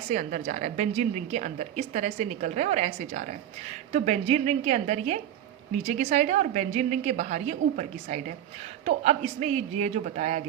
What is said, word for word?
ऐसे अंदर जा रहा है, बेंजीन रिंग के अंदर इस तरह से निकल रहा है और ऐसे जा रहा है। तो बेंजीन रिंग के अंदर ये नीचे की साइड है और बेंजीन रिंग के बाहर ये ऊपर की साइड है। तो अब इसमें ये जो बताया गया